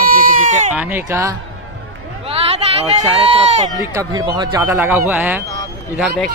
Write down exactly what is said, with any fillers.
जी के आने का और चारों तरफ पब्लिक का भीड़ बहुत ज्यादा लगा हुआ है। इधर देख